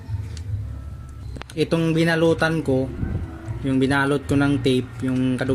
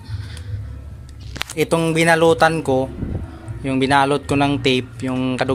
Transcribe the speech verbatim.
Itong binalutan ko, yung binalot ko ng tape, yung